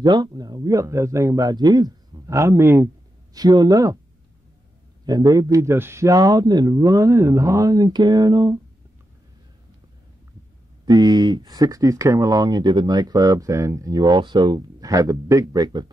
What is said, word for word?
jump now. We up there singing about Jesus. I mean, sure enough. And they be just shouting and running and hollering and carrying on. The sixties came along, you did the nightclubs, and, and you also had the big break with